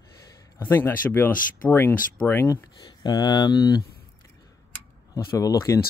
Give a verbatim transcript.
I think that should be on a spring spring. Um, I'll have to have a look into